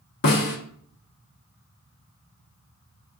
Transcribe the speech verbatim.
(no speech)